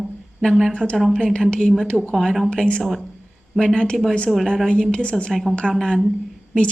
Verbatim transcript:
ดังนั้นเขาจะร้องเพลงทันทีเมื่อถูกขอให้ร้องเพลงสดใบหน้าที่บริสุทธิ์และรอยยิ้มที่สดใสของเขานั้น